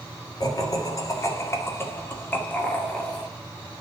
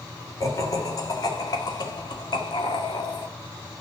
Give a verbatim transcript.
(no speech)